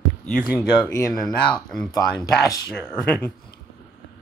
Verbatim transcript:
you can go in and out and find pasture.